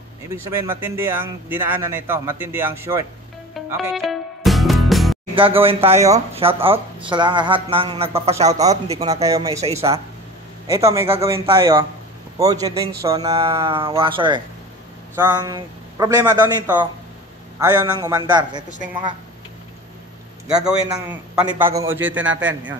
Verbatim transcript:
Ibig sabihin, matindi ang dinaanan nito. Matindi ang short. Okay. Gagawin tayo. Shoutout sa lahat ng nagpapa-shoutout. Hindi ko na kayo may isa-isa. Ito, may gagawin tayo. Pojo Denso na washer. So, ang problema daw nito, ayaw nang umandar. So, testing mo nga. Gagawin ng panibagong O J T natin. Yun.